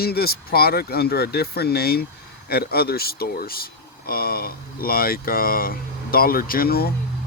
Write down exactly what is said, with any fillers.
this product under a different name at other stores, uh, like uh, Dollar General.